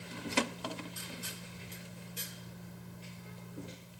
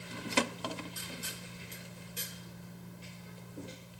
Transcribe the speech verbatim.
(no speech)